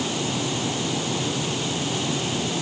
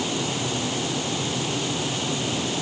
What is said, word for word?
(no speech)